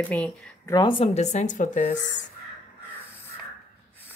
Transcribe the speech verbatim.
Let me draw some designs for this.